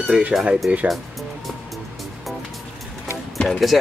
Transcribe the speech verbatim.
Trisha, hi Trisha. Yan, kasi